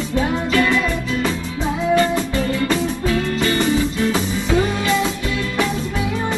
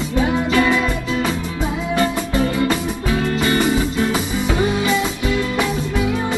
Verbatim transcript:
(no speech)